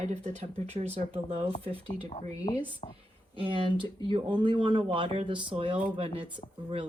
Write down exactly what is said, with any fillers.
if the temperatures are below fifty degrees, and you only want to water the soil when it's really